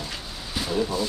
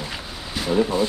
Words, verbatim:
我这跑个